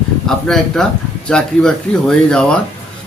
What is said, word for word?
আপনার একটা চাকরি বাকরি হয়ে যাওয়ার